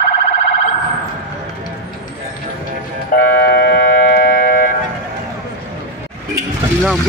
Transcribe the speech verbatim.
No.